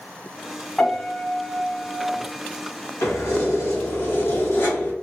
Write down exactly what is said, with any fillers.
(no speech)